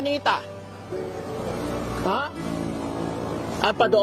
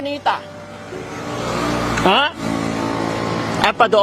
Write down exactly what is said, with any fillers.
Nita. Ha? Ay, pa doon?